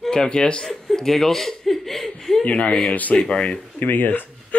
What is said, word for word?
Can I have a kiss? Giggles? You're not gonna go to sleep, are you? Give me a kiss.